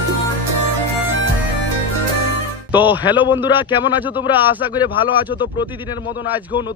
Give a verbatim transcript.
তো হ্যালো বন্ধুরা, কেমন আছো তোমরা? আশা করি ভালো আছো। তো প্রতিদিনের মতন আজকেও